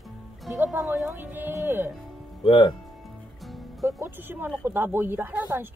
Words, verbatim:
네가 방어 형이지. 왜? 그 고추 심어놓고 나 뭐 일 하나도 안 시켜.